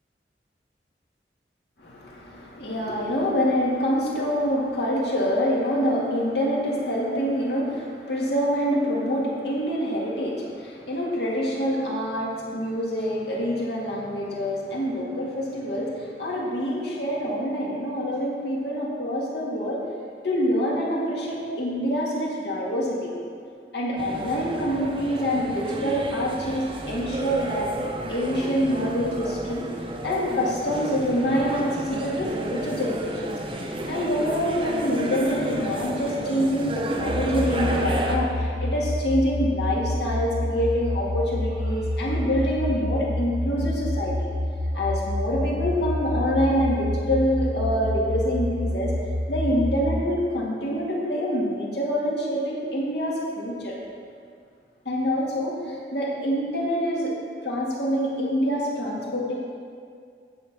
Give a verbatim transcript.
Yeah, you know, when it comes to culture, you know, the internet is helping, you know, preserve and promote Indian heritage. You know, traditional arts, music, regional languages, and local festivals are being shared online, you know, allowing people across the world to learn and appreciate India's rich diversity. And online communities and digital archives ensure that ancient knowledge, history, and customs remain accessible to future generations. And overall, you know, the internet is not just changing technology in India, you know, it is changing lifestyles, creating opportunities, and building a more inclusive society. As more people come online and digital uh, literacy increases, the internet will continue to play a major role in shaping India's future. And also, the internet is transforming India's transportation